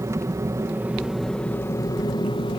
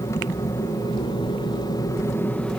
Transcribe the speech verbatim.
(no speech)